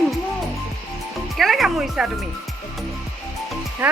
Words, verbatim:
কেলে কামুৰিছা তুমি?